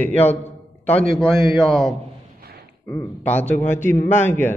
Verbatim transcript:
要当地官员要嗯把这块地卖给